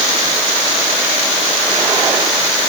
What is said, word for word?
(no speech)